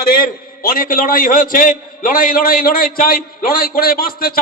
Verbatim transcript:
অনেক লড়াই হয়েছে, লড়াই লড়াই লড়াই চাই, লড়াই করে বাঁচতে চাই।